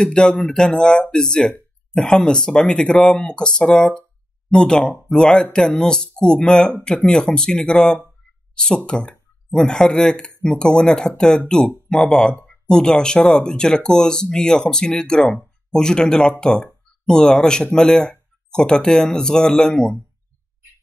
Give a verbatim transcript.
الزبدة ونتنها بالزيت. نحمص سبعمائة جرام مكسرات، نوضع الوعاء الثاني نصف كوب ماء، ثلاثمائة وخمسين جرام سكر، ونحرك المكونات حتى تذوب مع بعض. نوضع شراب الجلاكوز مائة وخمسين جرام موجود عند العطار. نوضع رشة ملح، قطعتين صغار ليمون.